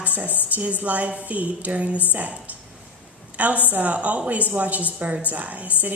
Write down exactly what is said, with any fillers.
access to his live feed during the set. Elsa always watches Birdseye, sitting